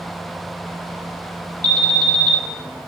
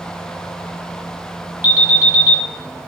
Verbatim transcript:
(no speech)